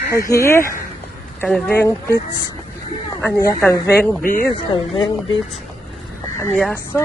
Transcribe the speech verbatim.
Hi Calveng Beach. Ania Calveng Beach, Calveng Beach. Ania so